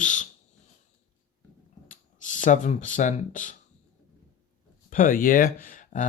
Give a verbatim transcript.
seven percent per year.